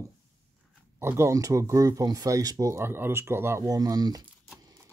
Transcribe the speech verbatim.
I got onto a group on Facebook. I, I just got that one, and